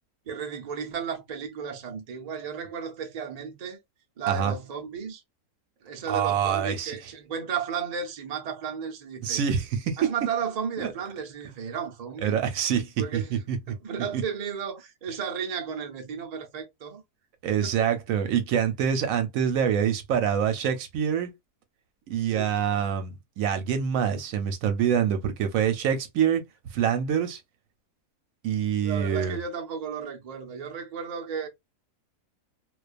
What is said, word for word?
que ridiculizan las películas antiguas. Yo recuerdo especialmente la de los Ajá. zombies. Eso de los Ay, zombies sí. que se encuentra a Flanders y mata a Flanders y dice, Sí. has matado al zombie de Flanders. Y dice, era un zombie. Era, sí. Porque ha tenido esa riña con el vecino perfecto. Exacto. Y que antes, antes le había disparado a Shakespeare y Sí, a, y a alguien más, se me está olvidando, porque fue Shakespeare, Flanders la y... verdad es que yo tampoco lo recuerdo. Yo recuerdo que